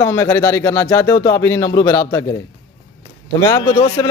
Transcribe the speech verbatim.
में ख़रीदारी करना चाहते हो तो आप इन्हीं नंबरों पर रब्ता करें। तो मैं आपको दोस्त से